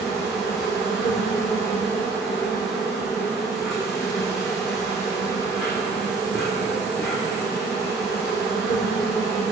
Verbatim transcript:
(no speech)